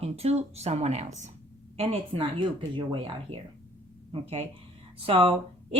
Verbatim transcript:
into someone else. And it's not you because you're way out here. Okay? So